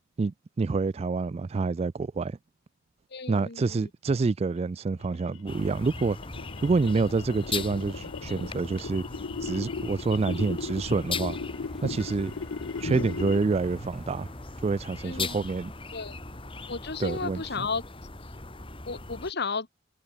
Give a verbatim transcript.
你你回台湾了嘛？他还在国外，那这是这是一个人生方向的不一样。如果如果你没有在这个阶段就选择就是止，我说难听的止损的话，那其实缺点就会越来越放大，就会产生出后面。对，我就是因为不想要，我我不想要